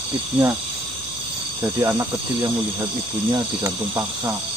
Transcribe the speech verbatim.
sakitnya jadi anak kecil yang melihat ibunya digantung paksa.